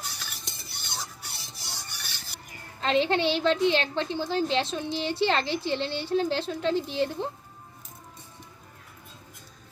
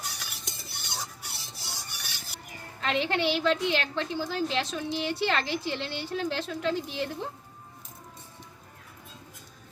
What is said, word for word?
আর এখানে এই বাটি এক বাটি মতো আমি বেসন নিয়েছি, আগেই চেলে নিয়েছিলাম, বেসনটা আমি দিয়ে দেবো।